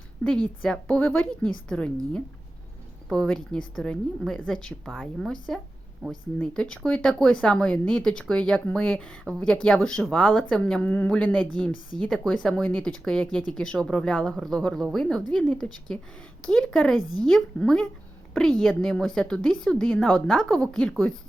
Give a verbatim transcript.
Дивіться, по виворітній стороні, по виворітній стороні ми зачіпаємося ось ниточкою, такою самою ниточкою, як, ми, як я вишивала, це у мене муліне ді ем сі, такою самою ниточкою, як я тільки що обробляла горловину, в дві ниточки. Кілька разів ми приєднуємося туди-сюди на однакову кількість